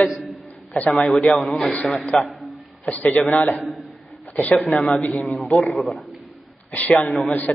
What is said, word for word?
ከሰማይ ወዲያውኑ መልስ መጥቷል። ፈስተጀብና ለህ ፈከሸፍና ማ ቢሂ ሚን ዱር ብላ እሺ ያልነው መልስ